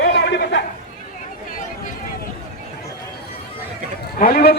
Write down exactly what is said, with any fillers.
खाली